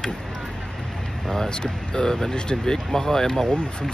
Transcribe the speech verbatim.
Ja, es gibt, äh, wenn ich den Weg mache, einmal rum,